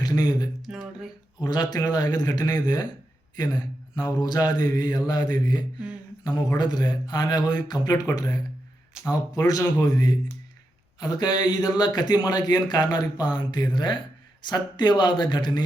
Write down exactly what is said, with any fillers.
ಘಟನೆ ಇದೆ ನೋಡ್ರಿ. ರೋಜಾ ತಿಂಗಳದ ಆಗಿದ ಘಟನೆ ಇದೆ. ಏನು ನಾವು ರೋಜಾ ಅದೇವಿ ಎಲ್ಲ ಅದೇವಿ, ನಮಗೆ ಹೊಡೆದ್ರೆ ಆಮೇಲೆ ಹೋಗಿ ಕಂಪ್ಲೇಂಟ್ ಕೊಟ್ಟರೆ ನಾವು ಪೊಲೀಸ್ ಸ್ಟೇಷನ್ಗೆ ಹೋದ್ವಿ. ಅದಕ್ಕೆ ಇದೆಲ್ಲ ಕತೆ ಮಾಡೋಕ್ಕೆ ಏನು ಕಾರಣ ರೀಪ್ಪ ಅಂತ ಹೇಳಿದ್ರೆ ಸತ್ಯವಾದ ಘಟನೆ